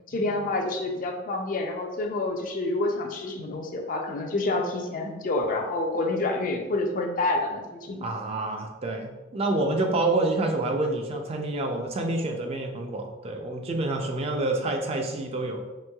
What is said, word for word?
这边的话就是比较不方便，然后最后就是如果想吃什么东西的话，可能就是要提前很久，然后国内转运或者托人带了才进去。啊，对，那我们就包括一开始我还问你，像餐厅一样，我们餐厅选择面也很广，对我们基本上什么样的菜菜系都有。